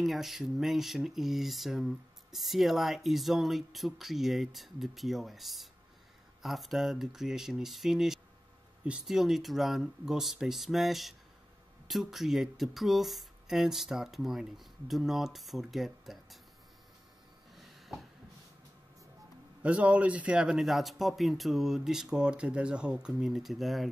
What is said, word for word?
thing I should mention is um, C L I is only to create the P O S. After the creation is finished, you still need to run Ghostspace Mesh to create the proof and start mining. Do not forget that. As always, if you have any doubts, pop into Discord. There's a whole community there.